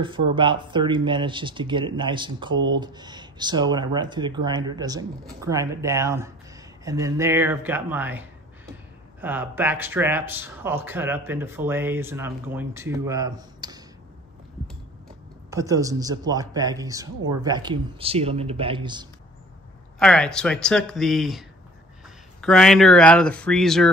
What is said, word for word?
for about thirty minutes just to get it nice and cold. So when I run it through the grinder, it doesn't grind it down. And then there I've got my uh, back straps all cut up into fillets, and I'm going to uh, put those in Ziploc baggies or vacuum seal them into baggies. All right, so I took the grinder out of the freezer.